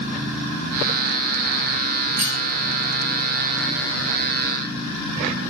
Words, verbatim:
(no speech)